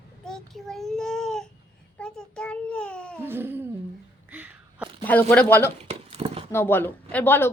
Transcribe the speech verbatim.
ভালো করে বলো না, বলো এর বলো।